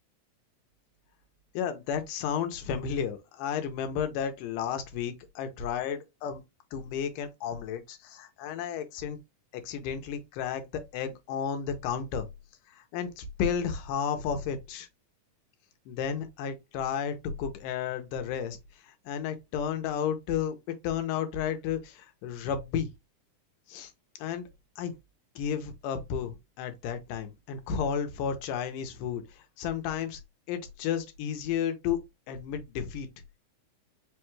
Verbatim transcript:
Yeah, that sounds familiar. I remember that last week I tried uh, to make an omelette and I accident accidentally cracked the egg on the counter and spilled half of it. Then I tried to cook at the rest and I turned out uh, it turned out right uh, rubby, and I gave up uh, at that time and called for Chinese food. Sometimes it's just easier to admit defeat.